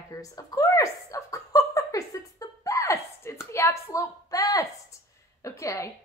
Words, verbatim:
Of course, of course, it's the best. It's the absolute best. Okay,